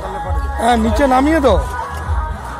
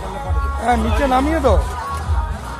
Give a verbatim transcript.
হ্যাঁ নিচে নামিয়ে দাও।